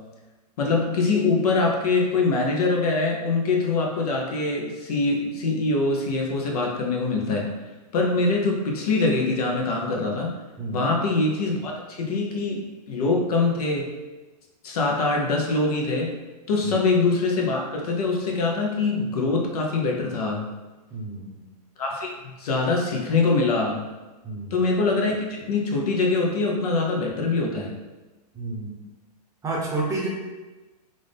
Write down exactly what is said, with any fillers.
मतलब किसी ऊपर आपके कोई मैनेजर वगैरह हैं, उनके थ्रू आपको जाके सी सीईओ, सीएफओ से बात करने को मिलता है। पर मेरे जो पिछली जगह थी जहाँ मैं काम कर रहा था, हुँ, हुँ। वहाँ पे ये चीज़ बहुत अच्छी थी कि लोग कम थे, सात, आठ, दस लोग ही थे, तो हुँ, सब एक-दूसरे से बात करते थे। उससे क्या था कि ग्रोथ काफ़ी बेटर था, हुँ, काफ़ी ज़्यादा सीखने को मिला। हुँ, तो मेरे को लग रहा है कि जितनी छोटी जगह होती है, उतना ज़्यादा बेटर भी होता है। हुँ। हाँ, छोटी